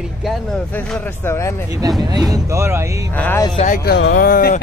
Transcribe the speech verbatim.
Americanos, esos restaurantes. Y también hay un toro ahí. Ah, exacto. Oh.